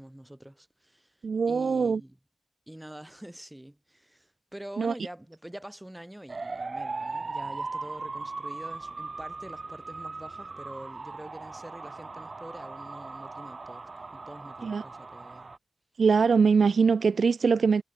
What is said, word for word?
nosotros. Wow. Y, y nada, sí. Pero No, bueno, y ya, ya, ya pasó un año y, y medio, ¿no? Ya, ya está todo reconstruido en, su- en parte, las partes más bajas, pero yo creo que en el cerro y la gente más pobre aún no, no tienen todo. Todos no tienen cla- casa todavía. claro, me imagino qué triste lo que me